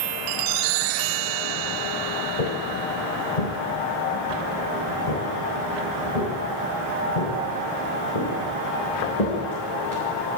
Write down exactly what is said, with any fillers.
(no speech)